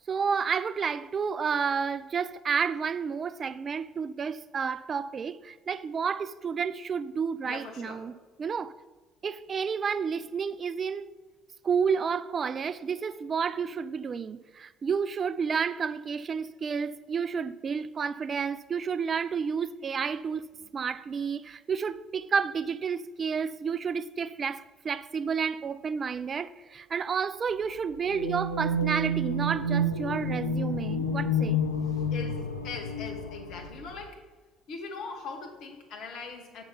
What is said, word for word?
So I would like to uh, just add one more segment to this uh, topic, like what students should do Yeah, for right sure. now. You know, if anyone listening is in school or college, this is what you should be doing. You should learn communication skills. You should build confidence. You should learn to use A I tools smartly. You should pick up digital skills. You should stay flex- flexible and open minded, and also you should build your personality, not just your resume. What say? Is is is exactly, you know, like, you should know how to think, analyze, and